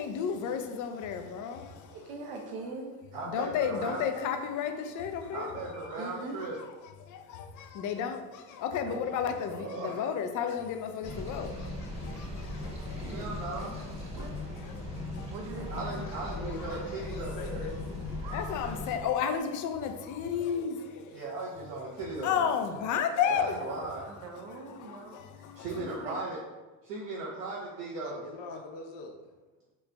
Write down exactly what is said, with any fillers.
do verses over there, bro. Yeah, I can. Don't they don't they copyright the shit over there? Mm-hmm. They don't? Okay, but what about like the the voters? How are you gonna get motherfuckers to vote? You don't know. I like I like the titties up there. That's what I'm saying. Oh, Alex, we showing the titties. Yeah, I like you showing the titties. Oh, Bonded? She in a private. She in a private thing. What's up?